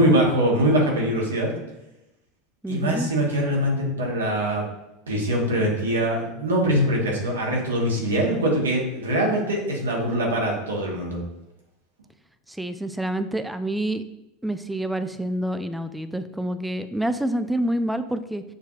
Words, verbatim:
muy bajo, muy baja peligrosidad. Y máxima que ahora la manden para la prisión preventiva, no prisión preventiva, sino arresto domiciliario, en cuanto que realmente es una burla para todo el mundo. Sí, sinceramente a mí me sigue pareciendo inaudito. Es como que me hace sentir muy mal porque